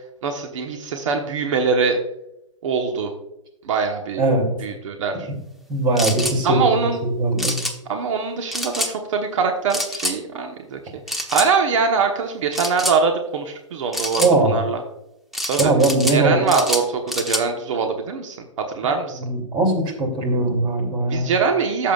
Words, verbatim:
nasıl diyeyim, hissesel büyümeleri oldu. Bayağı bir Evet. büyüdüler. Bayağı bir Ama hissediyorum onun gerçekten. ama onun dışında da çok da bir karakter şeyi var mıydı ki? Hala yani arkadaşım geçenlerde aradık, konuştuk biz onunla bu arada Aa, Pınar'la. ya Tabii. ben ne Ceren vardı ortaokulda. Ceren Düzovalı, bilir misin? Hatırlar mısın? az buçuk hatırlıyorum galiba Biz ya. Ceren'le iyi